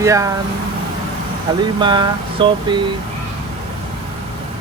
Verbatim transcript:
Yan, Halima, Sophie,